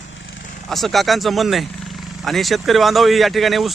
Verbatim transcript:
असं काकांचं म्हणणं आहे. आणि शेतकरी बांधव या ठिकाणी ऊस